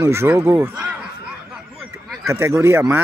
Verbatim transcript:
No jogo, categoria máxima.